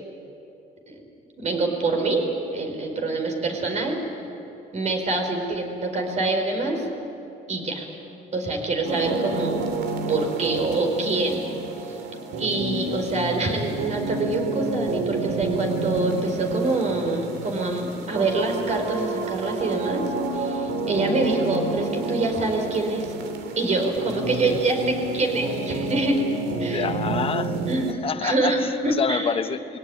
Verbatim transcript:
vengo por mí, el, el problema es personal, me estaba sintiendo cansada y demás, y ya. O sea, quiero saber cómo, por qué o, o quién. Y, o sea, hasta me dio cosa a mí, porque, o sea, en cuanto empezó como, como a, a ver las cartas, a sacarlas y demás, ella me dijo, pero es que tú ya sabes quién es. Y yo, como que yo ya sé quién es. Ya. O sea, me parece...